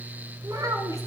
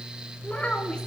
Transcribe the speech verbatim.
Mouse.